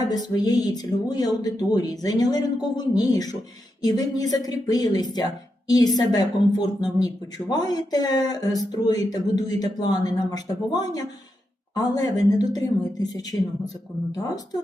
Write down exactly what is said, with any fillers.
своєї цільової аудиторії, зайняли ринкову нішу, і ви в ній закріпилися, і себе комфортно в ній почуваєте, строїте, будуєте плани на масштабування, але ви не дотримуєтеся чинного законодавства,